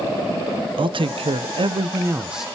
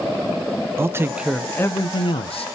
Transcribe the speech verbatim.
I'll take care of everything else.